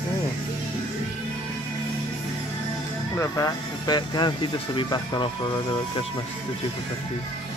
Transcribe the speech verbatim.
Yeah. Look at that. I bet guaranteed this will be back on offer over Christmas, the two for fifty.